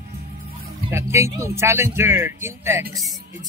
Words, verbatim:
The K two Challenger Intex in